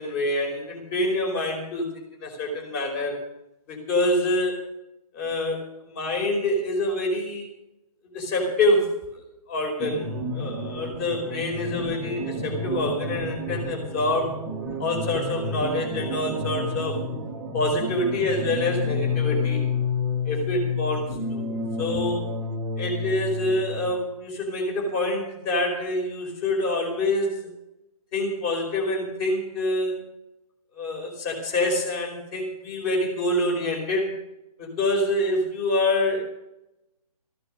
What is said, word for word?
a way, and you can train your mind to think in a certain manner, because uh, uh, mind is a very receptive organ, uh, or the brain is a very receptive organ, and it can absorb all sorts of knowledge and all sorts of positivity as well as negativity if it wants to. So it is uh, uh, you should make it a point that uh, you should always think positive and think uh, uh, success, and think be very goal oriented, because if you are